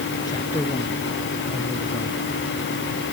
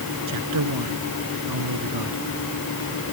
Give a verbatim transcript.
Chapter one.